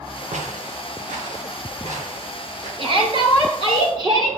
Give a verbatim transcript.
And now are you kidding?